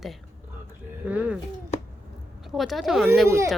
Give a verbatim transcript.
아 그래? 응. 소가 짜증 안 내고 있잖아.